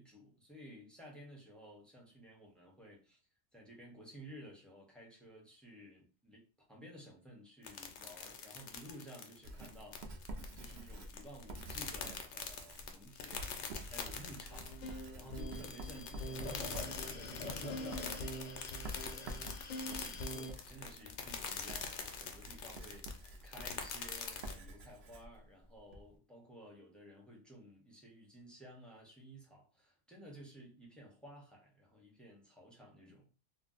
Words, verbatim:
主，所以夏天的时候，像去年我们会在这边国庆日的时候开车去邻旁边的省份去玩，然后一路上就是看到就是那种一望无际的呃农田，还有牧场，然后就特别像真的是一种一样，有的地方会开一些呃油菜花，然后包括有的人会种一些郁金香啊、薰衣草。真的就是一片花海，然后一片草场那种。